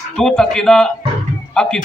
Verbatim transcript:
tu takina aki